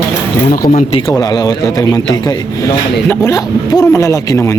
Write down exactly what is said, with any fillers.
Tingnan ako mantika, wala alawat at mantika eh. Na, wala, puro malalaki naman